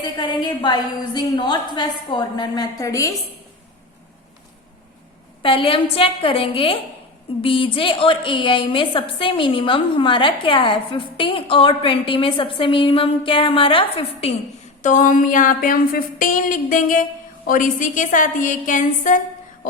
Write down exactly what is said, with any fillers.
कैसे करेंगे? By using north west corner method is, पहले हम चेक करेंगे बीजे और एआई में सबसे मिनिमम हमारा क्या है, फिफ्टीन, और ट्वेंटी में सबसे मिनिमम क्या है हमारा, फिफ्टीन। तो हम यहाँ पे हम फिफ्टीन लिख देंगे और इसी के साथ ये कैंसल